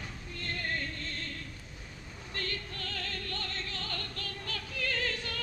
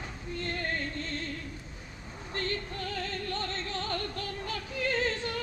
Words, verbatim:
Vieni, dite la regal donna Chiesa.